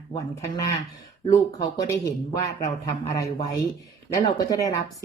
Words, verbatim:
วันข้างหน้าลูกเขาก็ได้เห็นว่าเราทำอะไรไว้แล้วเราก็จะได้รับ